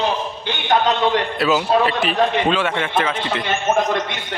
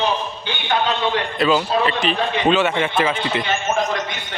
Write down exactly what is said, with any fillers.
এবং একটি ফুলও দেখা যাচ্ছে গাছটিতে।